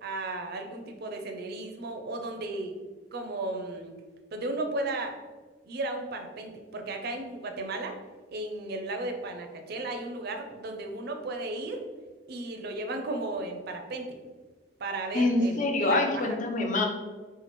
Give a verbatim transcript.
a algún tipo de senderismo o donde, como, donde uno pueda ir a un parapente, porque acá en Guatemala, en el lago de Panajachel, hay un lugar donde uno puede ir y lo llevan como en parapente para ver. ¿En el, serio? Ay, cuéntame más.